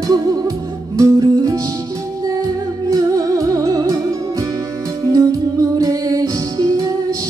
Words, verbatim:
물으신다면 눈물의 씨앗이